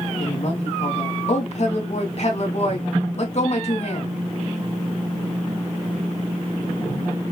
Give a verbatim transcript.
Getting lucky, he called out, "Oh, peddler boy, peddler boy, let go my two hands."